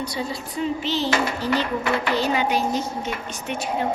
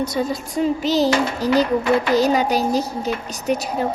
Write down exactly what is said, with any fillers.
Солилцсон би энийг өгөө. Тэгээ энэ надаа энийг ингээд стейж хэрэг